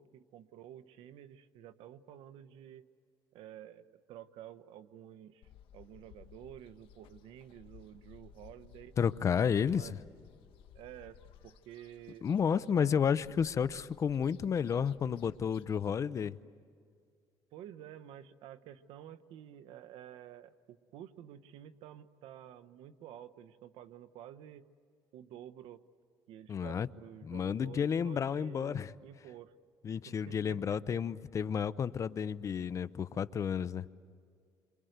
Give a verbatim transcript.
que comprou o time, eles já estavam falando de é, trocar alguns, alguns jogadores, o Porzingis, o Drew Holiday. Trocar eles? É, porque. Nossa, mas eu acho que o Celtics ficou muito melhor quando botou o Drew Holiday. Pois é, mas a questão é que é, é, o custo do time está tá muito alto. Eles estão pagando quase o dobro que eles Ah, pagam para os manda o jogadores Jaylen mais Brown embora. imposto. Mentira, o Jaylen Brown tem, teve o maior contrato da N B A, né? Por quatro anos, né?